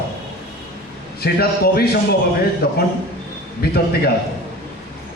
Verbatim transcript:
সেটা তবেই সম্ভব হবে যখন ভিতর থেকে আসবে।